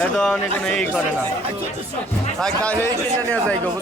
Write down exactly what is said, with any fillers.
এই করে না থাক থাক এই কিনে নিয়ে যাই গো।